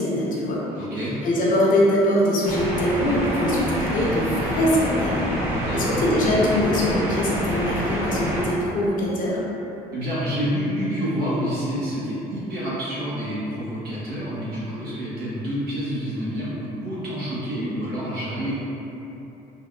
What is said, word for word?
scène, tu vois? OK. Elles abordaient d'abord des sujets de tabous pour ensuite créer de vrais scandales. Est-ce que tu es déjà tombé sur une pièce qui t'a marqué par son côté provocateur? Eh bien, j'ai lu Où tu vois au lycée, c'était hyper absurde et provocateur et du coup, est-ce qu'il y a peut-être d'autres pièces de Disney qui t'ont autant choqué ou alors jamais?